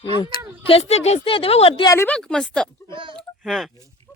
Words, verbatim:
खेचते खेचते येते बघ वरती आली बघ मस्त. हा